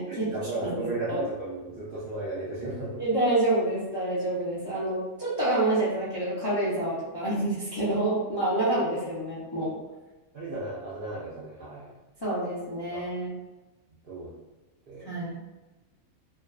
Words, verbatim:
あ、まあ、僕がちょっとずっとその間にいたしまう。え、大丈夫です、大丈夫です。あの、ちょっと我慢していただけると軽井沢とかあるんですけど、まあ、長野ですけどね、もう。軽井沢な、あと長野ですよね。はい。そうですあ、ね。どうって。はい。